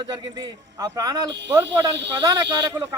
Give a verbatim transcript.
జరిగింది. ఆ ప్రాణాలు కోల్పోవడానికి ప్రధాన కారకులు